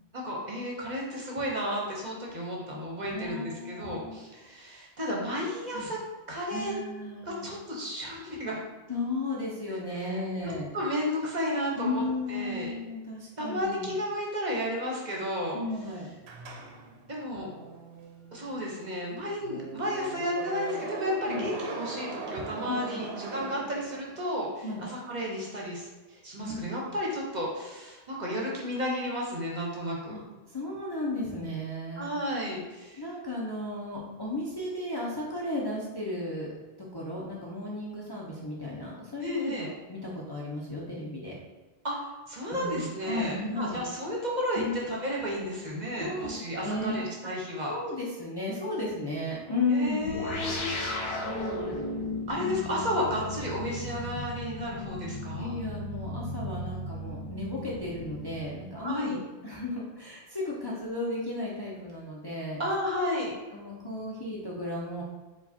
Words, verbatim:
なんか、ええ、カレーってすごいなってその時思ったのを覚えてるんですけど、ああ。ただ毎朝カレーはちょっと準備がそうですよちょっね。とめんどくさいなうと思って、ーん、確たまに気かに。が向いたらやりますけどはい。でも、そうですね、まいん毎朝やってないんですけど、でもやっぱり元気が欲しい時はたまに時間があったりすると、はい。朝カレーにしたりすしますけど、うん。やっぱりちょっと、なんかやる気みなぎりますね、なんとなく。あ、そうなんですね。はい。なんかあの、お店で朝カレー出してるところ、なんかモーニングサービスみたいな、そういうのええええ。は見たことありますよ、テレビで。あ、そうなんですはい、ね。あ、じゃあ、はい。そういうところへ行って食べればいいんですよね、もそうですし朝カレーね。したい日は。そうですねそうですね。うへん。え。あれですか、朝はがっつりお召し上がりになる方ですか？いや、もう朝はなんかもう寝ぼけてるので、なんかあんまはい。り、あの、すぐ活動できないタイプなので、ああ、はい。あ、コーヒーとグラノ